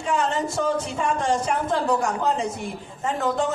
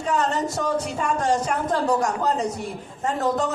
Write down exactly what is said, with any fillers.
甲咱所其他的乡政府共款的是，咱罗东。